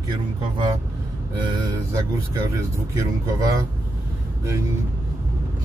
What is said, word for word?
kierunkowa, Zagórska już jest dwukierunkowa.